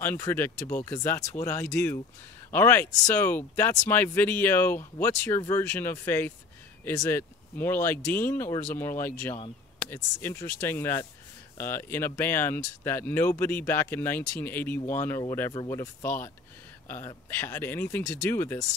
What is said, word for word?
unpredictable, because that's what I do. All right, so that's my video. What's your version of faith? Is it more like Dean or is it more like John? It's interesting that uh, in a band that nobody back in nineteen eighty-one or whatever would have thought uh, had anything to do with this